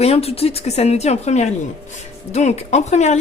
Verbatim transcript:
Voyons tout de suite ce que ça nous dit en première ligne. Donc, en première ligne,